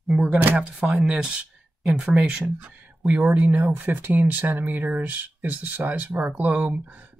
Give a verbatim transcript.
we're going to have to find this information. We already know fifteen centimeters is the size of our globe.